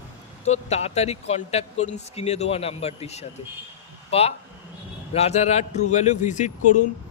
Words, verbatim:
তো তাড়াতাড়ি কন্ট্যাক্ট করুন স্ক্রিনে দেওয়া নাম্বারটির সাথে, বা রাজারহাট ট্রু ভ্যালু ভিজিট করুন।